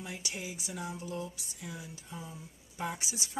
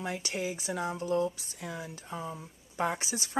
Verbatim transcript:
my tags and envelopes and um, boxes from.